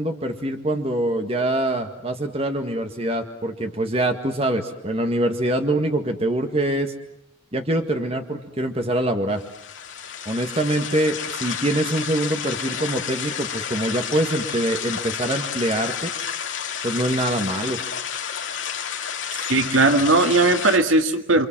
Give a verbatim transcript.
perfil cuando ya vas a entrar a la universidad, porque pues ya tú sabes, en la universidad lo único que te urge es, ya quiero terminar porque quiero empezar a laborar. Honestamente, si tienes un segundo perfil como técnico, pues como ya puedes empe- empezar a emplearte, pues no es nada malo. Sí, claro, no, y a mí me parece súper